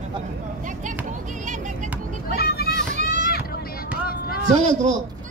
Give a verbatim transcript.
Dagdag pugi yan, dagdag pugi. Wala, wala, wala! Silent throw.